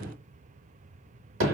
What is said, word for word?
(no speech)